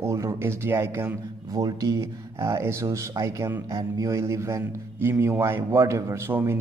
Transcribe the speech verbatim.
older S D icon, Volti, uh, Asus icon, and M I U I eleven, E M U I, whatever, so many